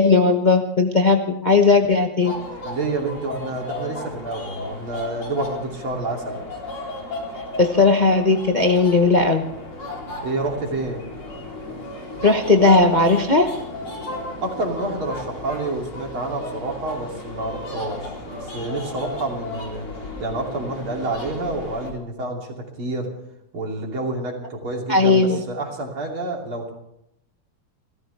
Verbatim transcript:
لي والله كنت هب عايزة ارجع تاني. ليه يا بنتي؟ واحنا ده احنا لسه في الاول، احنا دوبك قضيت شهر العسل. الصراحة دي كانت أيام جميلة أوي. ايه رحت فين؟ رحت دهب، عارفها؟ اكتر من واحده رشحها لي وسمعت عنها بصراحه، بس ما رحتهاش. بس نفسي اروحها من، يعني اكتر من واحد قال لي عليها وقال لي ان فيها انشطه كتير والجو هناك كويس جدا، أيوة. بس احسن حاجه لو